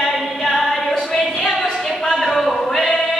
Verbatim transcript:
Я люблю девушки-подруги.